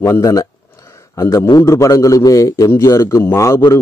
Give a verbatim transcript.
வந்தன. அந்த மூன்று படங்களுமே எம்ஜிஆருக்கு மாபெரும்